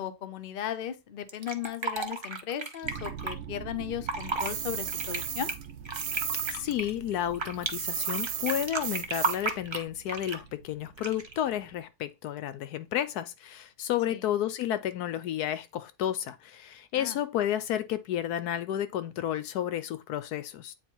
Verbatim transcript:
o comunidades dependan más de grandes empresas o que pierdan ellos control sobre su producción? Sí, la automatización puede aumentar la dependencia de los pequeños productores respecto a grandes empresas, sobre Sí. todo si la tecnología es costosa. Ah, Eso puede hacer que pierdan algo de control sobre sus procesos.